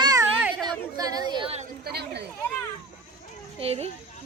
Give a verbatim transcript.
ఏది